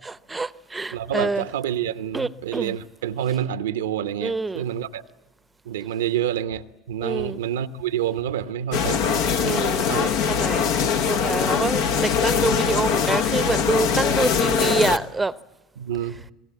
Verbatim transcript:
เราก็เอแบบอจะเข้าไปเรียนไปเรียนเป็นห้องที่มันอัดวิดีโออะไรอืเงี้ยมซึ่งมันก็แบบเด็กมันเยอะๆอะไรเงี้ยนั่งอืมมันนั่งดูวิดีโอมันก็แบบไม่เข้าใจอืมเข้าใจเข้าใจแล้วก็เด็กนั่งดูวิดีโอเหมือนกันคือเหมือนดูนั่งดูทีวีอ่ะแบบอืม